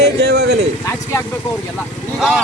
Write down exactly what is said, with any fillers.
ಜಯವಾಗಲಿ. ನಾಚಿಕೆ ಆಗ್ಬೇಕು ಅವ್ರಿಗೆಲ್ಲ.